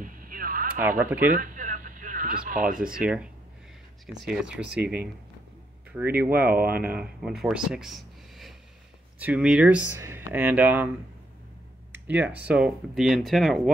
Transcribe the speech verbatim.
uh, replicate it. Just pause this here. As you can see, it's receiving pretty well on uh, one forty-six, two meters, and um, yeah. So the antenna